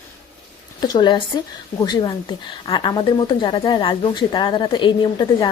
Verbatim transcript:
তো চলে আসছে ঘষি ভাঙতে। আর আমাদের মতন যারা যারা রাজবংশী তারা তারা তো এই নিয়মটাতে